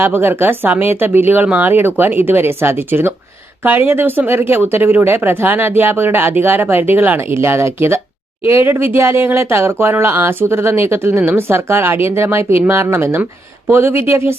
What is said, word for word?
അധ്യാപകർക്ക് സമയത്ത് ബില്ലുകൾ മാറിയെടുക്കുവാൻ ഇതുവരെ സാധിച്ചിരുന്നു. കഴിഞ്ഞ ദിവസം ഇറക്കിയ ഉത്തരവിലൂടെ പ്രധാന അധ്യാപകരുടെ അധികാര പരിധികളാണ് ഇല്ലാതാക്കിയത്. എയ്ഡഡ് വിദ്യാലയങ്ങളെ തകർക്കുവാനുള്ള ആസൂത്രിത നീക്കത്തിൽ നിന്നും സർക്കാർ അടിയന്തരമായി പിന്മാറണമെന്നും പൊതുവിദ്യാഭ്യാസ